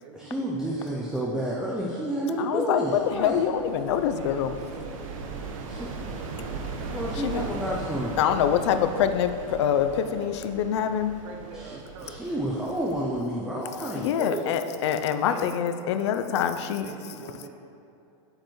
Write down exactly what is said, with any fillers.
She did things so bad early. She had I was like, what the hell? You don't even know this girl. Well, she never got some. I don't know what type of pregnant uh, epiphany she been having. She was on one with me, bro. Yeah, and, and, and my thing is, any other time she